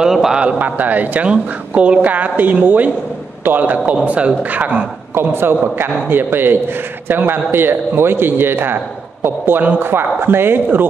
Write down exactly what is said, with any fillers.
và bát đại chẳng cô ca ti muối toàn là công sâu khẳng công sâu và căn hiệp về chẳng bàn tiện mỗi kỳ về thả một buồn khoạc nế ruột